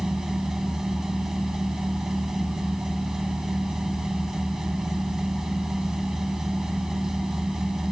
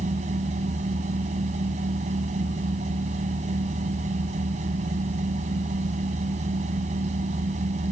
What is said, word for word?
(no speech)